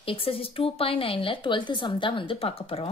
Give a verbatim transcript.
exercise two point nine ல twelfth sum தான் வந்து பார்க்க போறோம்.